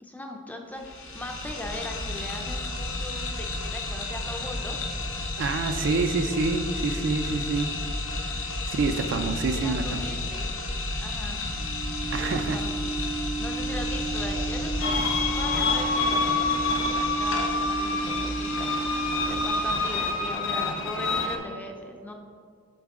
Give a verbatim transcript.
Es una muchacha más pegadera que le hacen de que le conoce a todo mundo. Ah, sí, sí, sí, sí, sí, sí, sí. Sí, está famosísima también. Realmente. Ajá. Muy famoso. No sé si lo has visto. eh, Eso es varias veces lo repiten por acá en canales de Costa Rica. Es bastante divertido. O sea, lo puedo ver miles de veces. No